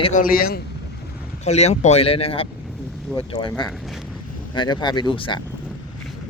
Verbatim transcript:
นี่เขาเลี้ยงเขาเลี้ยงปล่อยเลยนะครับตัวจอยมากเดี๋ยวพาไปดูสระ